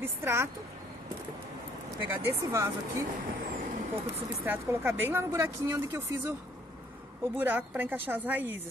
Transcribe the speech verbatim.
Substrato, vou pegar desse vaso aqui, um pouco de substrato, colocar bem lá no buraquinho onde que eu fiz o, o buraco para encaixar as raízes.